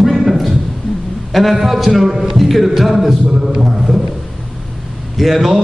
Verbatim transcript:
agreement. Mm-hmm. And I thought, you know, he could have done this without Martha. He had all